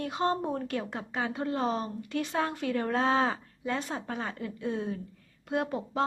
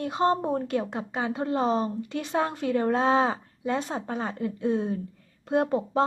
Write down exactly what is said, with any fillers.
มีข้อมูลเกี่ยวกับการทดลองที่สร้างฟิเรลล่าและสัตว์ประหลาดอื่นๆเพื่อปกป้อง